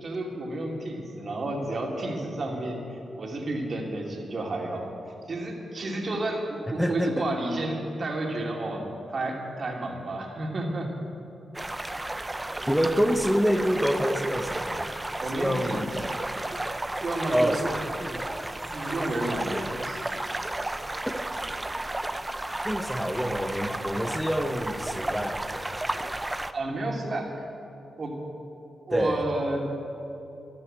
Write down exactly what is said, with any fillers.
就是我用 Teams，然后只要 Teams 上面我是绿灯的，其实就还好。其实其实就算不不是挂离线，大家会觉得哦，他还他还忙吗？你们公司内部沟通是用啥？我们用用那个用人来的。Teams 好用，我们我们是用 Slack。啊，你们用 Slack？ 我我。